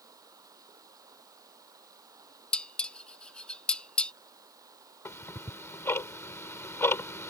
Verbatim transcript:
(no speech)